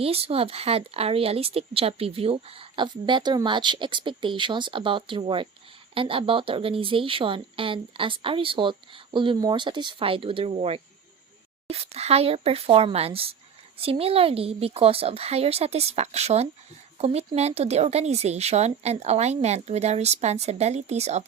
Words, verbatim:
who have had a realistic job review have better matched expectations about their work and about the organization, and as a result will be more satisfied with their work. Fifth, higher performance. Similarly, because of higher satisfaction, commitment to the organization, and alignment with the responsibilities of